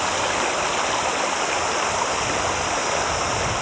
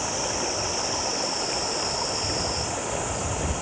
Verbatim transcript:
(no speech)